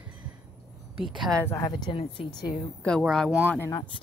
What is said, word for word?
because I have a tendency to go where I want and not